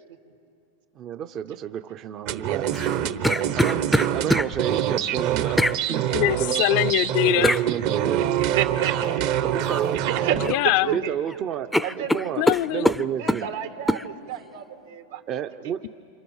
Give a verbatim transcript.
Yeah, that's a that's a good question. Um, I I don't know say if there's been a It's selling development your data. development of uh Yeah. data oh to then of the years eh what